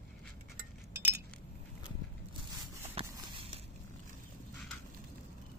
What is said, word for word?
(no speech)